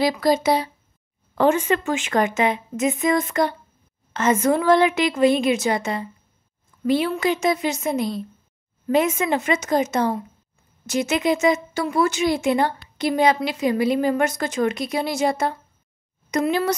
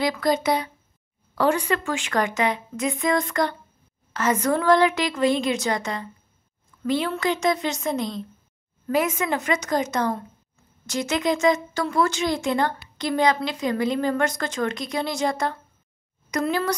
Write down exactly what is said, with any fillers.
Rape करता है और उसे पुश करता है, जिससे उसका हजून वाला टेक वहीं गिर जाता है। मियुंग कहता है फिर से नहीं, मैं इससे नफरत करता हूँ। जीते कहता है तुम पूछ रहे थे ना कि मैं अपने फैमिली मेम्बर्स को छोड़ के क्यों नहीं जाता। तुमने मुझसे